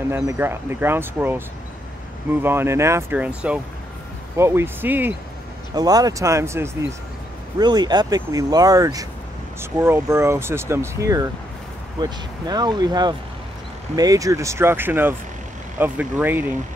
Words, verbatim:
and then the, gr the ground squirrels move on in after. And so what we see a lot of times is these really epically large squirrel burrow systems here, which now we have major destruction of, of the grading.